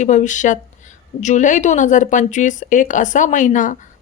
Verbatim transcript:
भविष्यात जुलै दोन हजार पंचवीस एक असा महिना